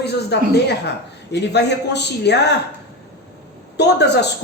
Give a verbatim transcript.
coisas da terra, ele vai reconciliar todas as